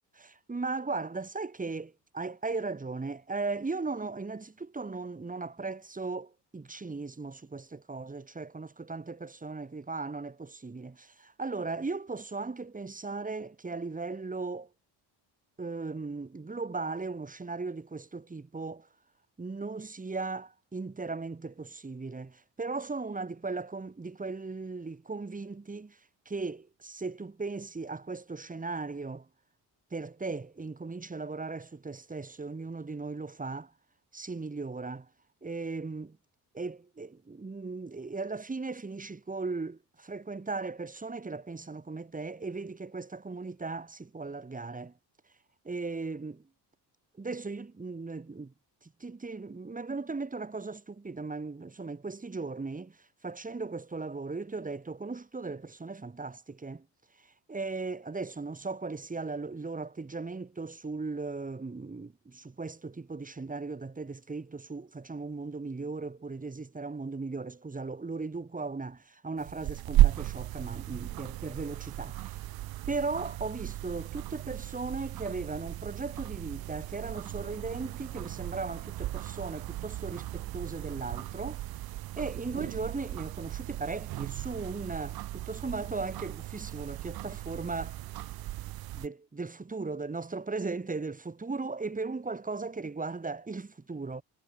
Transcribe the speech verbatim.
Ma guarda, sai che hai, hai ragione. Eh, io non ho, innanzitutto non, non apprezzo il cinismo su queste cose, cioè conosco tante persone che dicono, ah, non è possibile. Allora, io posso anche pensare che a livello ehm, globale uno scenario di questo tipo non sia interamente possibile, però sono una di, quella con- di quelli convinti che se tu pensi a questo scenario per te e incominci a lavorare su te stesso e ognuno di noi lo fa, si migliora. Ehm, E, e- mm, e alla fine finisci col frequentare persone che la pensano come te e vedi che questa comunità si può allargare. Ehm, Adesso io, mm, ti- ti- ti- mi è venuta in mente una cosa stupida, ma insomma in questi giorni facendo questo lavoro io ti ho detto, ho conosciuto delle persone fantastiche. E adesso non so quale sia la- il loro atteggiamento sul, ehm, su questo tipo di scenario da te descritto, su facciamo un mondo migliore oppure esisterà un mondo migliore. Scusa, lo, lo riduco a una, a una frase scontata e sciocca, ma mm, per, per velocità. Però ho visto tutte persone che avevano un progetto di vita, che erano sorridenti, che mi sembravano tutte persone piuttosto rispettose dell'altro e in due giorni ne ho conosciuti parecchi su un, tutto sommato anche buffissimo, una piattaforma de- del futuro, del nostro presente e del futuro e per un qualcosa che riguarda il futuro.